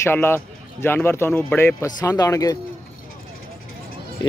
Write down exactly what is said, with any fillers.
इंशाअल्लाह जानवर तुहानू बड़े पसंद आएंगे।